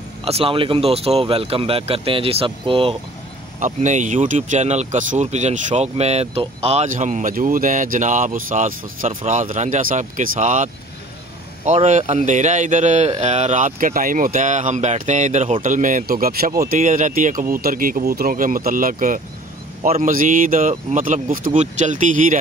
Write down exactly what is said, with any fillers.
अस्सलाम वालेकुम दोस्तों, वेलकम बैक करते हैं जी सबको अपने यूट्यूब चैनल कसूर पिजन शौक में। तो आज हम मौजूद हैं जनाब उस्ताद सरफराज रांझा साहब के साथ और अंधेरा इधर रात का टाइम होता है, हम बैठते हैं इधर होटल में तो गपशप होती रहती है कबूतर की, कबूतरों के मतलब और मज़ीद मतलब गुफ्तगू चलती ही रहती है।